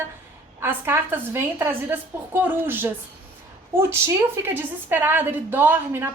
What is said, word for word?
as cartas vêm trazidas por corujas. O tio fica desesperado, ele dorme na